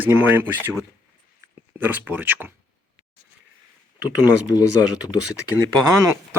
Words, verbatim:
Знімаємо ось цю розпорочку. Тут у нас було зажито досить таки непогано.